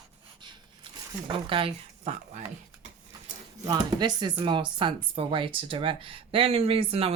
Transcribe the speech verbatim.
I think we'll go that way. Right, this is a more sensible way to do it. The only reason I